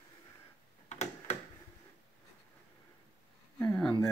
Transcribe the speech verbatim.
And then